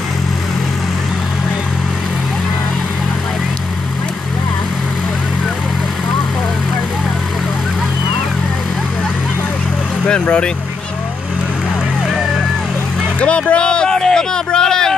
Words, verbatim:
Spin, Brody. Come on, bro. Come on, Brody. Come on, Brody.